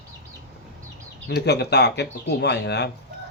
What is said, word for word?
ไม่ได้เครื่องกระตาเก็บกระกู้มาอย่างนั้น